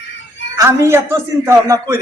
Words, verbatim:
আমি এত চিন্তা ভাবনা করি